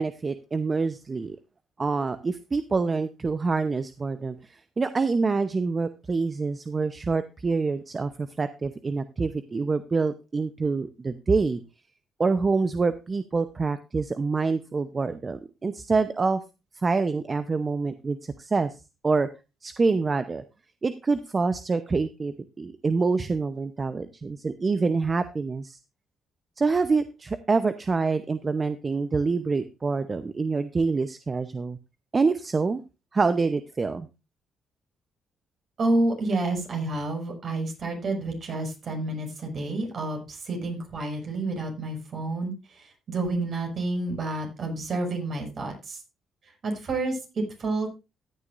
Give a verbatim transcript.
benefit immensely uh, if people learn to harness boredom. You know, I imagine workplaces where short periods of reflective inactivity were built into the day, or homes where people practice mindful boredom instead of filing every moment with success or screen rather. It could foster creativity, emotional intelligence, and even happiness. So, have you tr- ever tried implementing deliberate boredom in your daily schedule? And if so, how did it feel? Oh, yes, I have. I started with just ten minutes a day of sitting quietly without my phone, doing nothing but observing my thoughts. At first, it felt